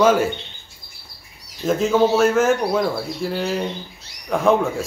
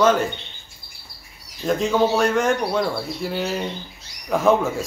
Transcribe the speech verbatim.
Vale. Y aquí, como podéis ver, pues bueno, aquí tiene la jaula que